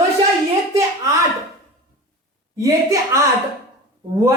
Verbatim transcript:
एक ते आठ एक ते आठ